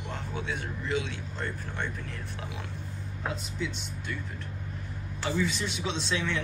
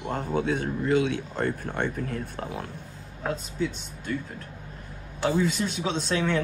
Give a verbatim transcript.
Well, I thought there's a really open, open hand for that one. That's a bit stupid. Like, we've seriously got the same hand.